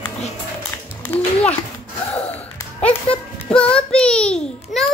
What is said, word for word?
Yeah. It's a puppy. No.